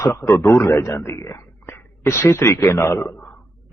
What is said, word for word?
ਤੋਂ ਦੂਰ ਲੈ ਜਾਂਦੀ ਹੈ। ਇਸੇ ਤਰੀਕੇ ਨਾਲ